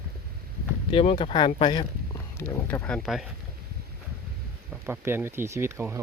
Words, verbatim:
เดี๋ยวมันก็ผ่านไปครับเดี๋ยวมันก็ผ่านไปปรับเปลี่ยนวิถีชีวิตของเรา